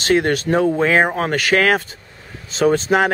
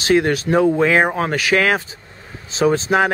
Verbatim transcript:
See, there's no wear on the shaft, so it's not